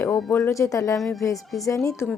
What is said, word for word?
ও বললো যে তাহলে আমি ভেজ পিৎজা নিই, তুমি